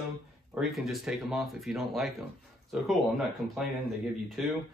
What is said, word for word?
them, or you can just take them off if you don't like them. So cool, I'm not complaining. They give you two.